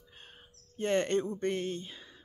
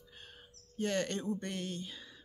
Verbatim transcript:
Yeah, it will be